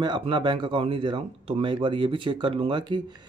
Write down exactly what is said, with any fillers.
मैं अपना bank account नहीं दे रहा हूँ, तो मैं एक बार ये भी चेक कर लूँगा कि